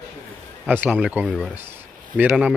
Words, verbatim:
अस्सलाम वालेकुम व्यूअर्स, मेरा नाम